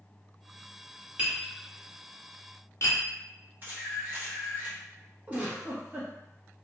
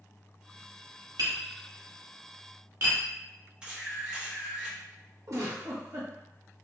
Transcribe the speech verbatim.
(no speech)